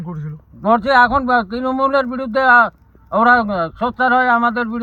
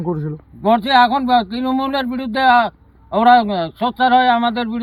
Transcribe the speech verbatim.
করছিল বলছে এখন তৃণমূলের বিরুদ্ধে ওরা সোচ্চার হয় আমাদের বিরুদ্ধে